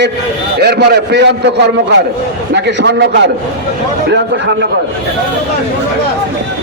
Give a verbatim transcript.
এরপরে প্রিয়ন্ত কর্মকার নাকি স্বর্ণকার? প্রিয়ন্ত স্বর্ণকার।